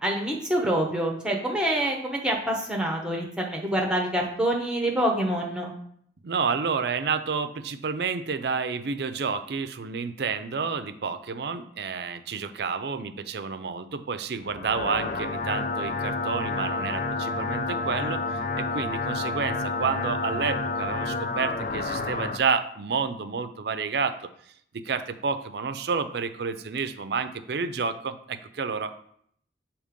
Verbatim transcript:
All'inizio proprio, cioè come come ti ha appassionato inizialme tu guardavi i cartoni dei Pokémon? No, allora è nato principalmente dai videogiochi sul Nintendo di Pokémon, ehm, ci giocavo, mi piacevano molto, poi sì, guardavo anche ogni tanto i cartoni, ma non era principalmente quello e quindi di conseguenza quando all'epoca avevo scoperto che esisteva già un mondo molto variegato di carte Pokémon, non solo per il collezionismo, ma anche per il gioco, ecco che allora